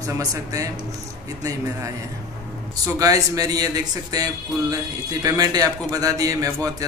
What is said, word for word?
समझ सकते हैं, इतना ही मेरा आया है। सो गाइज मेरी ये देख सकते हैं कुल इतनी पेमेंट है, आपको बता दिए। मैं बहुत